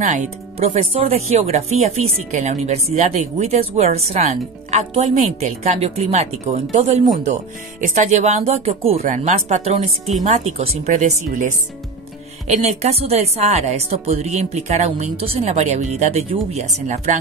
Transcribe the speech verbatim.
Knight, profesor de Geografía Física en la Universidad de Witwatersrand. Actualmente el cambio climático en todo el mundo está llevando a que ocurran más patrones climáticos impredecibles. En el caso del Sahara, esto podría implicar aumentos en la variabilidad de lluvias en la franja